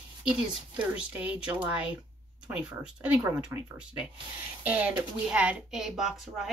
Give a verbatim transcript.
It is Thursday, July twenty-first. I think we're on the twenty-first today. And we had a box arrive.